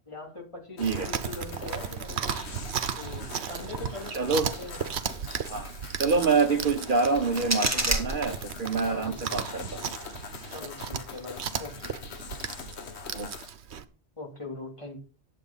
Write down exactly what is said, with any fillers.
यहाँ पे पच्चीस चलो हाँ चलो मैं अभी कुछ जा रहा हूँ, मुझे मार्केट जाना है, तो फिर मैं आराम से बात करता हूँ। Okay bro, thank you.